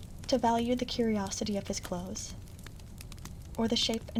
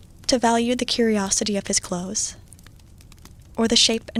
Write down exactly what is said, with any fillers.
to value the curiosity of his clothes, or the shape and